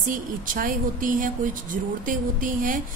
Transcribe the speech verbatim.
ऐसी इच्छाएं होती हैं, कुछ ज़रूरतें होती हैं